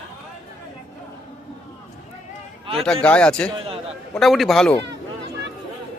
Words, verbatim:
এটা গায়ে আছে মোটামুটি ভালো।